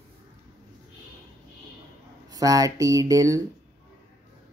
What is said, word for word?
fatty dill,